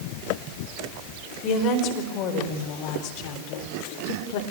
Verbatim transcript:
The events recorded in the last chapter took place